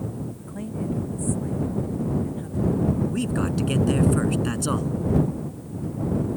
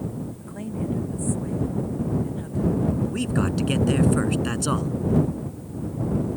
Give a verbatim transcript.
McLean entered the swale and hunted them. We've got to get there first, that's all.